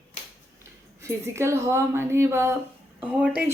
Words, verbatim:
physical হওয়া মানে বা হওয়াটাই